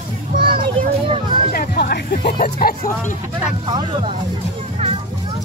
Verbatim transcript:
在跑，在跑，在跑路了。